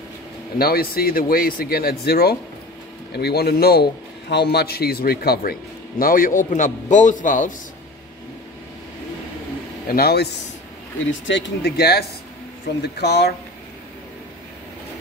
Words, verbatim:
And now you see the waves again at zero, and we want to know how much he's recovering. Now you open up both valves, and now it's, it is taking the gas from the car